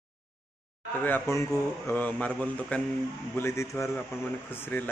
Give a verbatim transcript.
तेबे आपन को मार्बल दुकान बुले देथिवारु आपन माने खुशी रे